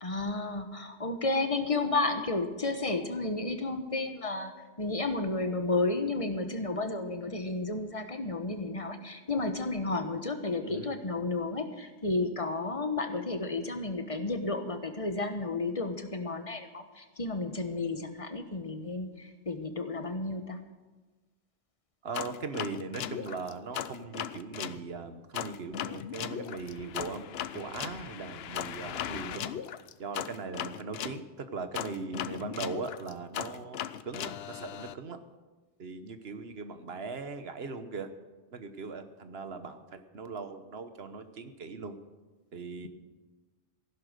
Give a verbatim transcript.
À, OK, thank you bạn, kiểu, chia sẻ cho mình những cái thông tin mà mình nghĩ là một người mà mới như mình mà chưa nấu bao giờ mình có thể hình dung ra cách nấu như thế nào ấy. Nhưng mà cho mình hỏi một chút về cái kỹ thuật nấu nướng ấy, thì có bạn có thể gợi ý cho mình được cái nhiệt độ và cái thời gian nấu lý tưởng cho cái món này được không? Khi mà mình trần mì chẳng hạn ấy thì mình nên để nhiệt độ là bao nhiêu ta? Ờ, cái mì này nói chung là nó không như kiểu mì à, không như kiểu những cái mấy cái mì của châu Á hay là mì à, mì Trung Quốc, do là cái này là mình phải nấu chín, tức là cái mì này ban đầu á là nó cứng lắm, nó sẽ nó cứng lắm, thì như kiểu như kiểu bạn bẻ gãy luôn kìa, nó kiểu kiểu ờ, thành ra là bạn phải nấu lâu, nấu cho nó chín kỹ luôn. Thì